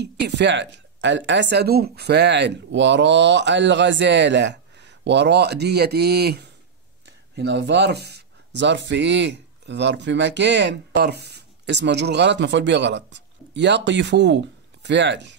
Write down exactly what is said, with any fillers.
فعل، الأسد فاعل، وراء الغزالة، وراء ديت ايه؟ هنا ظرف، ظرف ايه؟ ظرف مكان، ظرف اسم مجرور غلط، مفعول به غلط. يقف فعل،